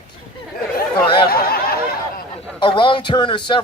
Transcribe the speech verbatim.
Forever. A wrong turn or several